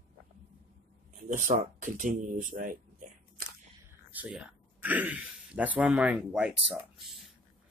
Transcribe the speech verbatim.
And the sock continues right there. So yeah, that's why I'm wearing white socks.